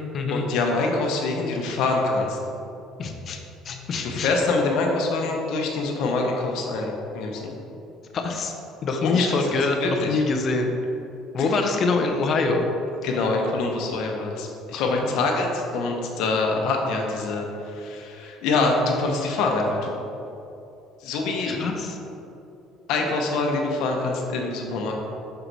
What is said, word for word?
und die haben Einkaufswege, die du fahren kannst. Du fährst dann mit dem Einkaufswagen durch den Supermarkt und kaufst ein und nimmst ihn. Was? Noch nie von gehört, noch nie gesehen. Wo war das genau? In Ohio? Genau, in Columbus, Ohio war das. Ich war bei Target und da hatten die halt diese. Ja, du konntest die fahren einfach. So wie Einkaufswagen, den du fahren kannst im Supermarkt.